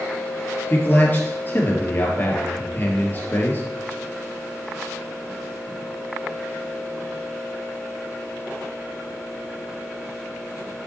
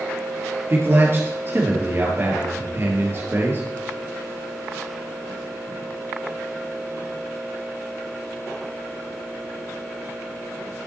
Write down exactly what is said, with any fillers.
He glanced timidly up at his companion's face.